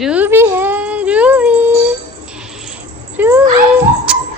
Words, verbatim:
Ruby है, Ruby Ruby